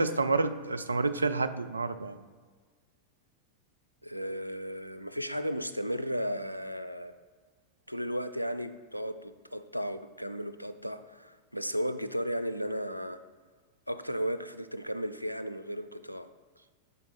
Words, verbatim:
استمرت استمرت فيها لحد النهارده يعني. آه، مفيش حاجة مستمرة طول الوقت، يعني بتقعد وتقطع وتكمل وتقطع. بس هو الجيتار يعني اللي أنا أكتر هواية فضلت مكمل فيها يعني من غير انقطاع.